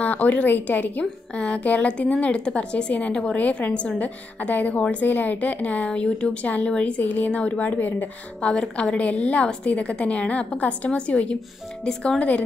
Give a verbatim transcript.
ഒരു റേറ്റ് ആയിരിക്കും. കേരളത്തിൽ നിന്ന് എടുത്ത് പർച്ചേസ് ചെയ്യുന്ന എൻ്റെ കുറേ ഫ്രണ്ട്സ് ഉണ്ട്. അതായത് ഹോൾസെയിലായിട്ട് യൂട്യൂബ് ചാനൽ വഴി സെയിൽ ചെയ്യുന്ന ഒരുപാട് പേരുണ്ട്. അപ്പോൾ അവർ അവരുടെ എല്ലാ അവസ്ഥയും ഇതൊക്കെ തന്നെയാണ്. അപ്പം കസ്റ്റമേഴ്സ് ചോദിക്കും ഡിസ്കൗണ്ട് തരുന്ന